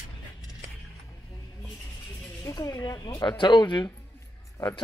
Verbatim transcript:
You can do that. I told you. I told